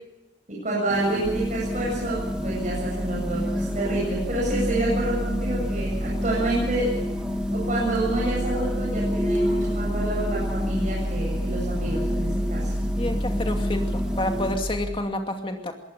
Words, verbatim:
Y cuando alguien indica esfuerzo, pues ya se hacen los dos terribles. Pero sí estoy de acuerdo contigo que actualmente, o cuando uno ya es adulto, ya tiene mucho más valor la familia que los amigos en ese caso. Y hay que hacer un filtro para poder seguir con una paz mental.